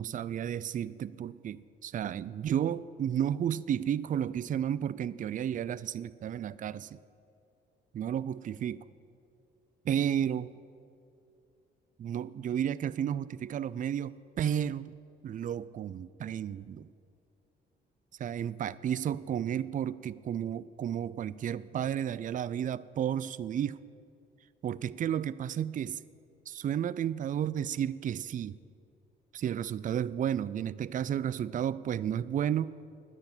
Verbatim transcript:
No sabría decirte porque, o sea, yo no justifico lo que hice el man porque en teoría ya el asesino estaba en la cárcel. No lo justifico. Pero, no, yo diría que el fin no justifica los medios, pero lo comprendo. O sea, empatizo con él porque como, como cualquier padre daría la vida por su hijo. Porque es que lo que pasa es que s- suena tentador decir que sí, si el resultado es bueno. Y en este caso el resultado pues no es bueno,